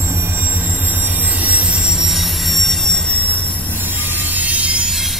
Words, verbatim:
(no speech)